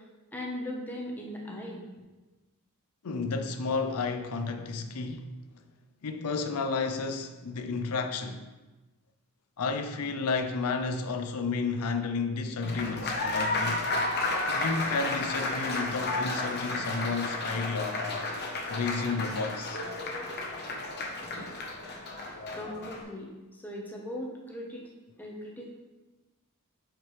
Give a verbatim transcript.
and look them in the eye. Mm, that small eye contact is key. It personalizes the interaction. I feel like manners also mean handling disagreements politely. You can disagree without insulting someone's idea or raising the voice. Completely. So it's about criti- uh, criti-